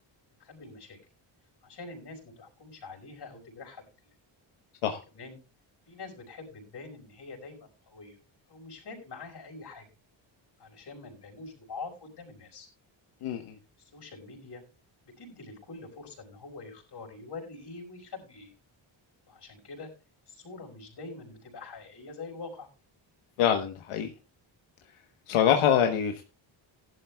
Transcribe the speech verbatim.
أخبي المشاكل عشان الناس ما تحكمش عليها أو تجرحها بالكلام. صح. كمان في ناس بتحب تبان إن هي دايما قوية أو مش فارق معاها أي حاجة علشان ما نبانوش ضعاف قدام الناس. إمم، إمم. السوشيال ميديا بتدي للكل فرصة إن هو يختار يوري إيه ويخبي إيه، وعشان كده الصورة مش دايما بتبقى حقيقية زي الواقع. فعلًا ده حقيقي. صراحة يعني